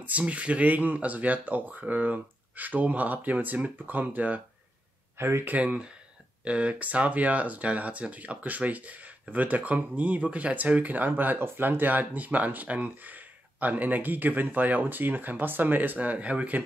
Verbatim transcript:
ziemlich viel Regen, also wir hatten auch äh, Sturm, habt ihr jetzt hier mitbekommen, der Hurricane äh, Xavier, also der hat sich natürlich abgeschwächt, der, wird, der kommt nie wirklich als Hurricane an, weil halt auf Land der halt nicht mehr an, an, an Energie gewinnt, weil ja unter ihm kein Wasser mehr ist, und ein Hurricane